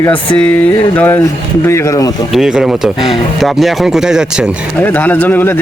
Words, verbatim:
গাছি ধরেন দুই একরের মতো দুই একরের মতো তো আপনি এখন কোথায় যাচ্ছেন? ধানের জমিগুলো